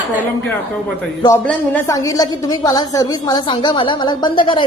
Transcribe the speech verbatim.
Problem काय आता बताइए. प्रॉब्लेम मी सांगितलं की तुम्ही मला सर्व्हिस मला सांगा मला मला बंद करायचं.